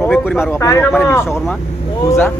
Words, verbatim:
প্ৰৱেশ কৰিম আৰু আপোনালোক মানে বিশ্বকৰ্মা পূজা